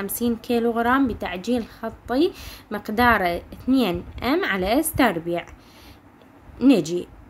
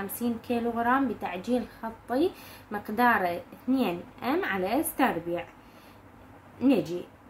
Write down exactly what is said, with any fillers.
خمسين كيلو غرام بتعجين خطي مقداره اثنين ام على اس تربيع. نجي